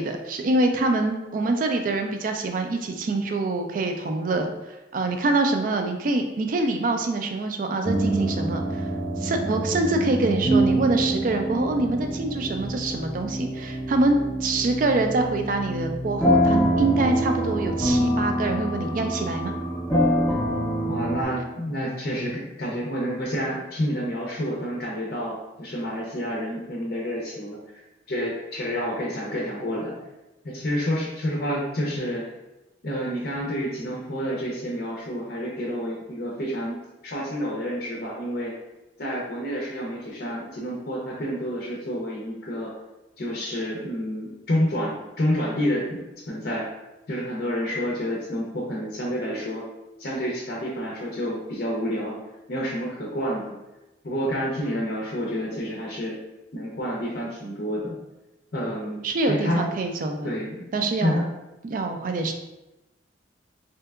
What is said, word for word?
的，是因为他们我们这里的人比较喜欢一起庆祝，可以同乐。呃，你看到什么，你可以你可以礼貌性的询问说啊，这进行什么？甚我甚至可以跟你说，你问了十个人过后，哦，你们在庆祝什么？这是什么东西？他们十个人在回答你的过后，他应该差不多有七八个人会问你要一起来吗？哇，那那确实感觉我能我现在听你的描述，我都能感觉到就是马来西亚人人民的热情了，这确实让我更想更想过来。那其实说实说实话，就是呃，你刚刚对于吉隆坡的这些描述，还是给了我一个非常刷新了我的认知吧。因为在国内的社交媒体上，吉隆坡它更多的是作为一个就是嗯中转中转地的存在，就是很多人说觉得吉隆坡可能相对来说，相对于其他地方来说就比较无聊，没有什么可逛的。不过刚刚听你的描述，我觉得其实还是能逛的地方挺多的。嗯，是有地方可以走的，对，但是要那要花点时